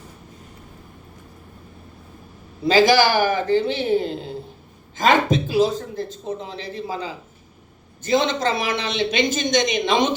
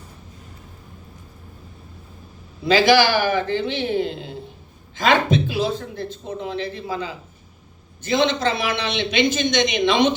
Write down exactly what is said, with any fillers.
mega అదేమి Harpic lotion తెచ్చుకోవడం అనేది మన జీవన ప్రమాణాలని పెంచిందని నమ్ముతూ